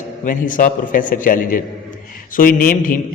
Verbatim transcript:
when he saw Professor Challenger. So he named him